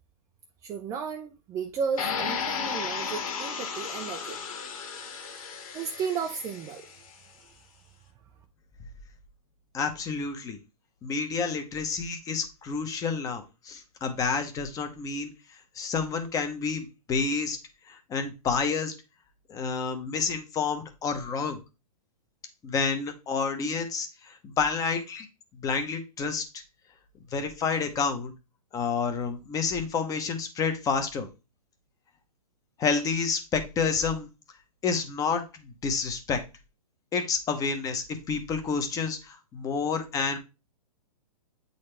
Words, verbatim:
should not be just internal logic, empathy, and ethics instead of symbol. Absolutely. Media literacy is crucial now. A badge does not mean someone can be based and biased, uh, misinformed, or wrong. When audience blindly blindly trust verified account or misinformation spread faster. Healthy spectrism is not disrespect, it's awareness. If people questions more and